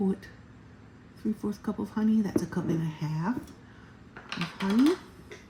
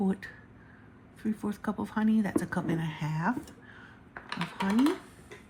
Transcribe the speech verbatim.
put three-fourths cup of honey. That's a cup and a half of honey.